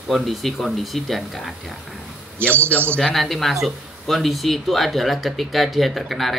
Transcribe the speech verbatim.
kondisi-kondisi dan keadaan. Ya mudah-mudahan nanti masuk. Kondisi itu adalah ketika dia terkena